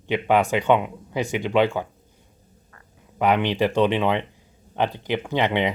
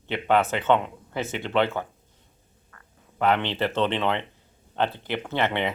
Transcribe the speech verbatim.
เก็บปลาใส่ข้องให้เสร็จเรียบร้อยก่อนปลามีแต่ตัวน้อยๆอาจจะเก็บยากหน่อย